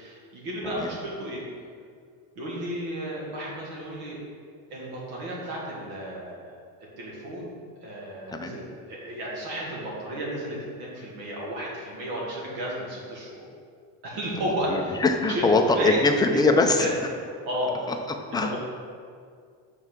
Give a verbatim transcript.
ييجي لي بقى مشكلته إيه، يقول لي واحد مثلًا يقول لي البطارية بتاعة ال التليفون آآ تمام. نزلت، أ يعني صحة البطارية نزلت اتنين في المِيّة أو واحد في المِيّة وأنا شاري الجهاز من ست شهور. اللي هو شيء هو طب مفاجئ اتنين في المِيّة جدًا. بس؟ آه، أنت مت